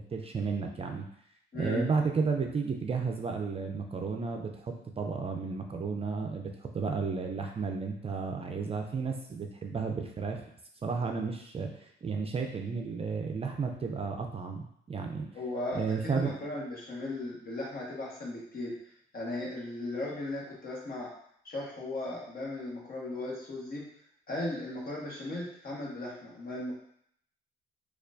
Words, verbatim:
تتكتلش منك يعني. آه، بعد كده بتيجي تجهز بقى المكرونة، بتحط طبقة من المكرونة، بتحط بقى اللحمة اللي انت عايزها. في ناس بتحبها بالفراخ، بس بصراحة انا مش يعني شايف ان اللحمة بتبقى اطعم يعني. هو آه، أكيد ف المكرونة البشاميل باللحمة هتبقى أحسن بكتير. يعني الراجل اللي أنا كنت بسمع شرح هو بيعمل المكرونة بالوايت صوص دي، قال المكرونة البشاميل تتعمل بلحمة، أما